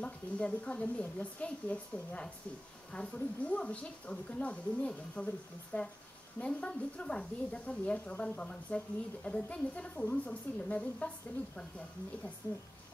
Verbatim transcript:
lagt inn det vi kaller Mediascape i Xperia X ti. Her får du god oversikt, og du kan lage din egen favorittliste. Med en veldig troverdig, detaljert og velbalansert lyd er det denne telefonen som stiller med den beste lydkvaliteten i testen.